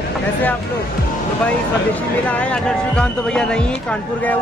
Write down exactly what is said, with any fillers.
कैसे आप लोग? तो भाई स्वदेशी मेला है, आदर्श दुकान तो भैया नहीं, कानपुर गए